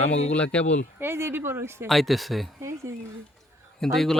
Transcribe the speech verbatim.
আমাগুলা কেবল এই যে এডি পড় হইছে আইতেছে এই যে কিন্তু এগুলা